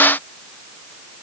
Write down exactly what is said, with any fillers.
(no speech)